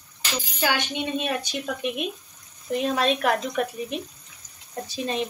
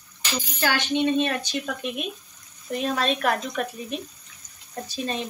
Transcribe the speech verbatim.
क्योंकि चाशनी नहीं अच्छी पकेगी तो ये हमारी काजू कतली भी अच्छी नहीं